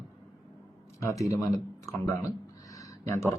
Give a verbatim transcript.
ആ തീരുമാനം കൊണ്ടാണ് ഞാൻ പുറത്ത്